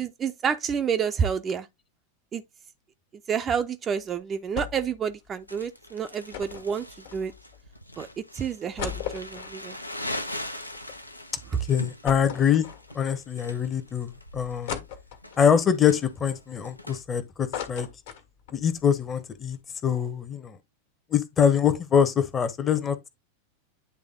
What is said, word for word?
It's, it's actually made us healthier. It's it's a healthy choice of living. Not everybody can do it. Not everybody wants to do it, but it is a healthy choice of living. Okay, I agree. Honestly, I really do. Um, I also get your point from your uncle's side because it's like we eat what we want to eat. So you know, it has been working for us so far. So let's not